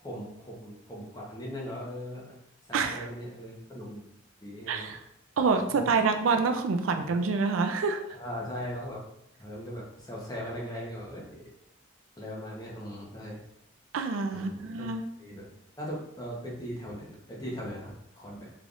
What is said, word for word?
ผมผมผมขวัญนิดนึงว่าเออใส่อะไรมันเนี่ยเออสนุกดีอะไรเงี้ยโอ้สไตล์นักบอลต้องข่มขวัญกันใช่ไหมคะอ่าใช่แล้วแบบเออมันก็แบบแซวๆกันยังไงก็แบบเอออะไรประมาณเนี้ยอืมใช่อ่อืมา สนุกดีแบบถ้าต้องเออไปตีแถวไหนไปตีแถวไหนครับคอนแบด